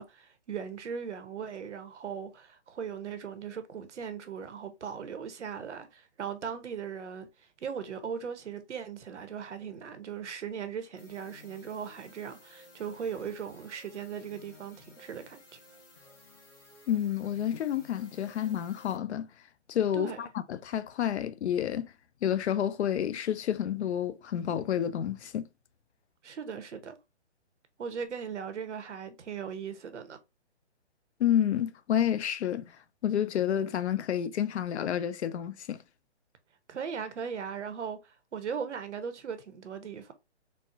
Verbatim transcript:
原汁原味，然后会有那种就是古建筑，然后保留下来，然后当地的人，因为我觉得欧洲其实变起来就还挺难，就是十年之前这样，十年之后还这样，就会有一种时间在这个地方停滞的感觉。嗯，我觉得这种感觉还蛮好的，就发对。展的太快，也有的时候会失去很多很宝贵的东西。是的，是的，我觉得跟你聊这个还挺有意思的呢。嗯，我也是，我就觉得咱们可以经常聊聊这些东西。可以啊，可以啊，然后我觉得我们俩应该都去过挺多地方。